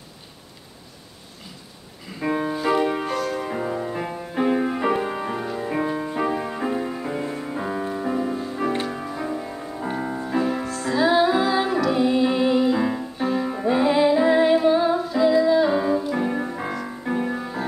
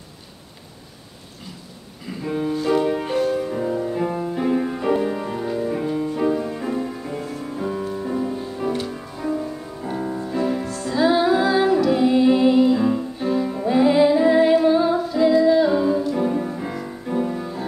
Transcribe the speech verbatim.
Someday, when I'm awfully low,